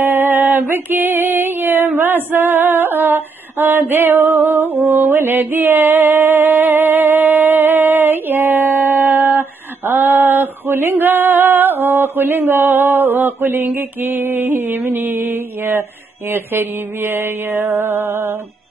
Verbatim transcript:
بکی مسا دیو ولدیه خلنگا خلنگا خلنگ کی منی خریبیه